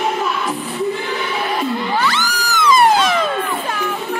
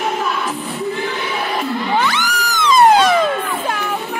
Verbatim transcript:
(no speech)